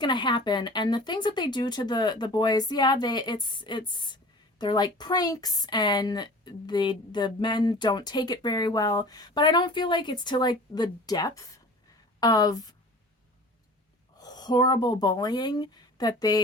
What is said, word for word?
gonna happen. And the things that they do to the the boys, yeah, they it's it's they're like pranks, and the the men don't take it very well, but I don't feel like it's to like the depth of horrible bullying that they